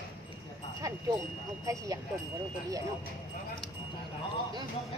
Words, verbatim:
ขั้นจุ่มเอาใครสิอยากจุ่มก็ดูตัวเดียวเนาะ